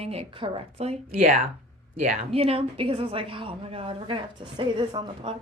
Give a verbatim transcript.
it correctly. Yeah. Yeah. You know, because I was like, oh my God, we're going to have to say this on the podcast.